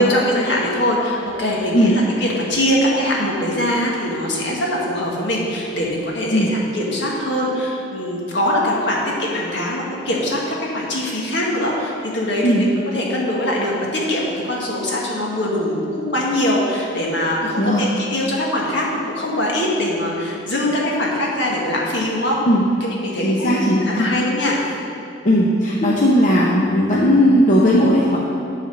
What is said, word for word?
trong cái ngắn hạn này thôi. Ok, mình nghĩ là cái việc mà chia các cái hạng mục đấy ra thì nó sẽ rất là phù hợp với mình để mình có thể dễ dàng kiểm soát hơn, có được cái khoản tiết kiệm hàng tháng và cũng kiểm soát các cái khoản chi phí khác nữa. Thì từ đấy thì mình có thể cân đối lại được và tiết kiệm cái con số sao cho nó vừa đủ, không quá nhiều để mà không có tiền chi tiêu cho các khoản khác, cũng không quá ít để mà dư các cái khoản khác ra để mà lãng phí, đúng không? Ừ. Cái mình mình thấy ra thì rất là hay đấy nha. Ừ. Nói chung là vẫn đối với mỗi